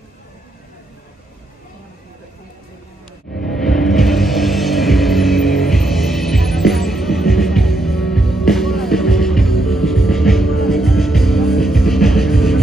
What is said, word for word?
(no speech)